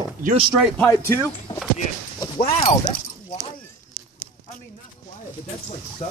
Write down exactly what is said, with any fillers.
You're straight pipe too? Yeah. Wow, that's quiet. I mean, not quiet, but that's like